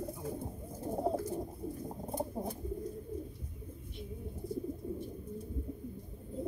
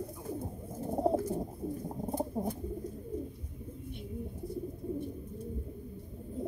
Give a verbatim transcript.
(no speech)